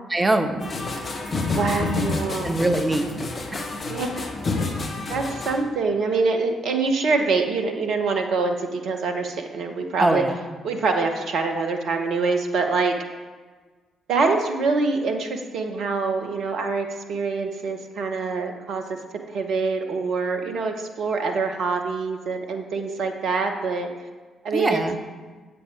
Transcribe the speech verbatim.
my own. Wow. And really neat. That's something. I mean, and, and you shared vape. You you didn't want to go into details. I understand, and we Oh probably yeah. we'd probably have to chat another time, anyways. But like, that is really interesting how, you know, our experiences kind of cause us to pivot or, you know, explore other hobbies and, and things like that. But I mean, it's Yeah.